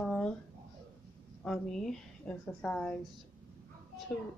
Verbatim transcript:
on me, exercise two